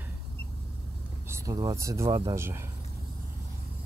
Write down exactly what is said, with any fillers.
сто двадцать два даже.